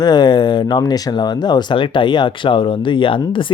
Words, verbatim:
நாமினேஷனில் வந்து அவர் செலக்ட் ஆகி ஆக்சுவலாக அவர் வந்து அந்த